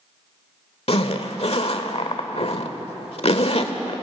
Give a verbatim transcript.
(no speech)